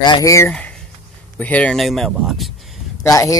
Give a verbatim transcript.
Right here, we hit our new mailbox. Right here.